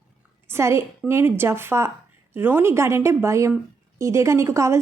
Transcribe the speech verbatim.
సరే, నేను జఫా, రోనీ గాడంటే భయం, ఇదేగా నీకు కావాల్సింది.